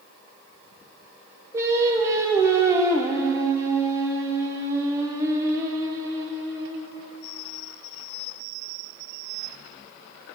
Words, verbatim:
(no speech)